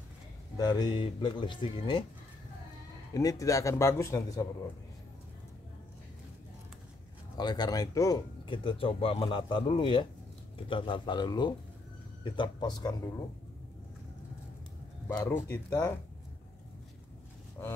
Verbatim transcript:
dari black lipstick ini, ini tidak akan bagus nanti sahabat babi. Oleh karena itu kita coba menata dulu ya, kita tata dulu, kita paskan dulu, baru kita